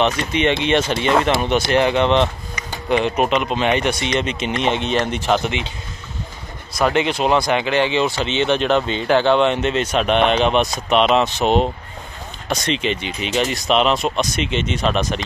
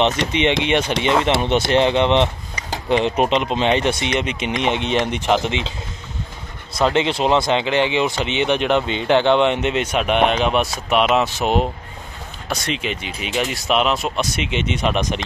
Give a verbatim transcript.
दस दी हैगी आ। सरिया भी तुहानूं दस्सिया हैगा वा, टोटल पमैज दसी है भी किन्नी हैगी है इहदी छत दी साढ़े के सोलह सैकड़े है। और सरिये का जिहड़ा वेट हैगा वा इहदे विच साडा हैगा वा सतारह सौ अस्सी के जी। ठीक है जी, सतारह सौ अस्सी के जी साडा सरिया